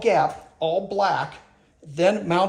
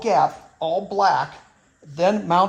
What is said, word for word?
gap, all black, then mount